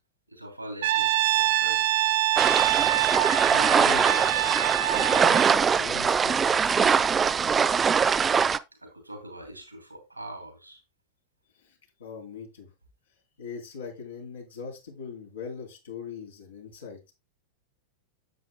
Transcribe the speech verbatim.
Isso eu falei aqui. I could talk about history for hours. Oh, me too. It's like an inexhaustible well of stories and insights.